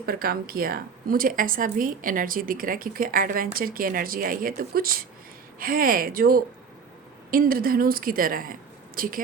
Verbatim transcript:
पर काम किया, मुझे ऐसा भी एनर्जी दिख रहा है क्योंकि एडवेंचर की एनर्जी आई है। तो कुछ है जो इंद्रधनुष की तरह है, ठीक है।